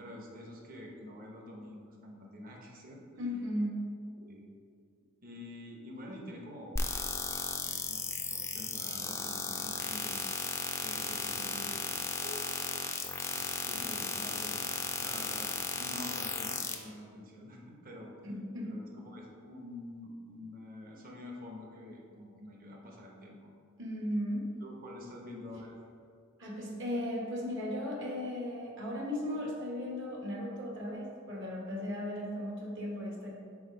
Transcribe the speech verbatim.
es de esos que, que uno ve los domingos cuando no tiene nada que hacer. Ujú. Y, y, y bueno, y tiene como, tiene como dos temporadas, y es muy, muy bonito. Eh, pues me gusta verlo. La verdad, no siempre me puso poner atención, pero, pero es como es un, un eh, sonido de fondo que como que me ayuda a pasar el tiempo. Ujú. ¿Tú cuál estás viendo ahora? Ah, pues, eh, pues mira, yo, eh, ahora mismo estoy viendo Naruto otra vez, porque Naruto ya desde hace mucho tiempo y estoy